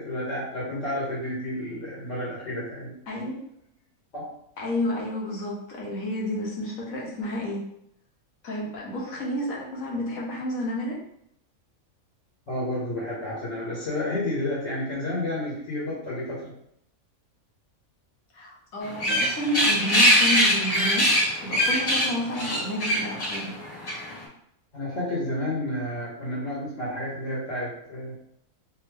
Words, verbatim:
لا لو كنت أعرف إن دي المرة الأخيرة تاني. أي... صح؟ ايوه ايوه بالظبط، ايوه هي دي، بس مش فاكره اسمها ايه. طيب بص خليني اسالك، مثلا بتحب حمزه نمره؟ اه برضه بحب حمزة نمرة، بس هدي دلوقتي يعني، كان زمان بيعمل كتير، بطل لي فترة. اه بحس ان المغنيين كانوا زمان تبقى كل فتره مثلا اغنيه كده او حاجه. أنا فاكر زمان آه، كنا بنقعد نسمع الحاجات اللي هي بتاعت